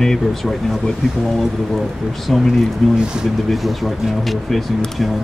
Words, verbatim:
neighbors right now, but people all over the world. There's so many millions of individuals right now who are facing this challenge.